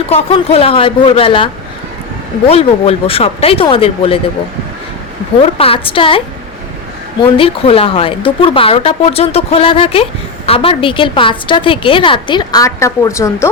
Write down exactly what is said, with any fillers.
কখন খোলা হয় ভোরবেলা বলবো বলবো সবটাই তোমাদের বলে দেব। ভোর পাঁচটায় মন্দির খোলা হয়, দুপুর বারোটা পর্যন্ত খোলা থাকে, আবার বিকেল পাঁচটা থেকে রাত্রির আটটা পর্যন্ত